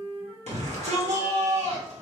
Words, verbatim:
(no speech)